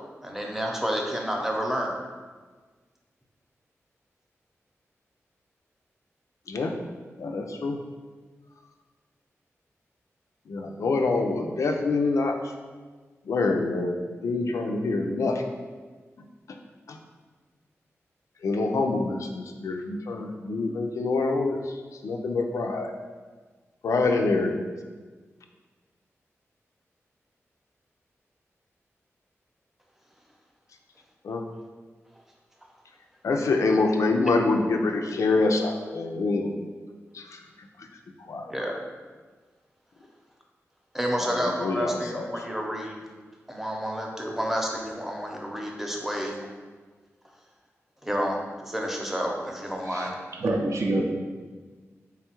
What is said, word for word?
And then that's why they cannot never learn. Yeah, that's true. Yeah, know-it-all will definitely not learn. He ain't trying to hear nothing. Ain't no humbleness in the spirit. You turn, you think you know all this? It's nothing but pride. Pride and arrogance. Um, that's it, Amos, man. You might want to get ready to carry us out, man. Yeah. Amos, I got one last thing I want you to read. I want, I want one last thing I want you to read this way. You know, to finish this out, if you don't mind. All right, you should go.